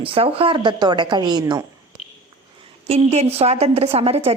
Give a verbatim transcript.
സൗഹാർദ്ദത്തോടെ കഴിയുന്നു. ഇന്ത്യൻ സ്വാതന്ത്ര്യ സമര